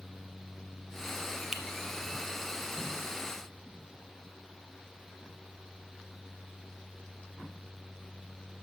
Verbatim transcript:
(no speech)